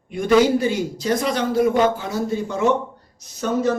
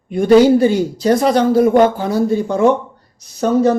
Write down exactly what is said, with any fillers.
유대인들이 제사장들과 관원들이 바로 성전